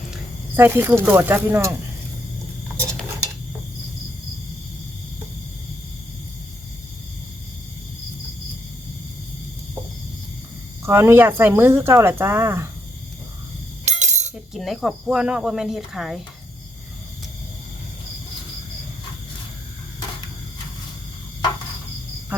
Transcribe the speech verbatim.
ใส่พริกลูกโดดจ้ะพี่น้องขออนุญาตใส่มือคือเก่าแหละจ้าเฮ็ดกินในครอบครัวเนาะบ่แม่นเฮ็ดขาย